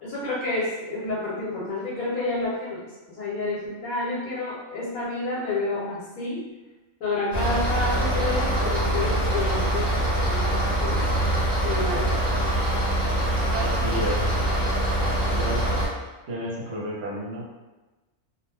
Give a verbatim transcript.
Eso creo que es es la parte importante y creo que ya la tienes. O sea, ya dijiste: "Ah, yo quiero esta vida, me veo así". Ahora cada paso que des y que esperes que logres, este, lograrlo. Así es. Tienes tienes tu propio camino.